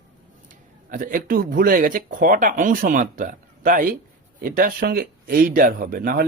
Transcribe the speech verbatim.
আচ্ছা, একটু ভুল হয়ে গেছে, খটা অংশ মাত্রা, তাই এটার সঙ্গে এইটার হবে, না হলে